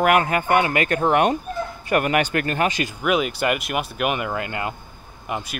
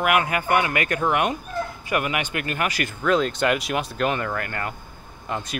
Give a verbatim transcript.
around and have fun and make it her own. She'll have a nice big new house. She's really excited. She wants to go in there right now. Um, she